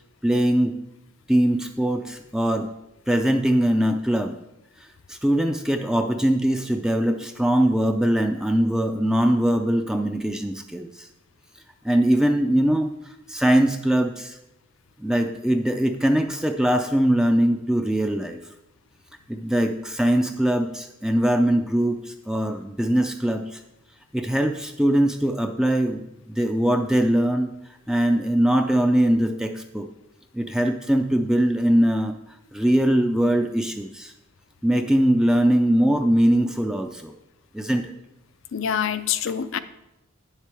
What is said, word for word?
playing team sports, or presenting in a club. Students get opportunities to develop strong verbal and unver- non-verbal communication skills. And even, you know, science clubs, like it, it connects the classroom learning to real life. It, like science clubs, environment groups, or business clubs, it helps students to apply the, what they learn, and not only in the textbook. It helps them to build in uh, real world issues, making learning more meaningful also, isn't it? Yeah, it's true.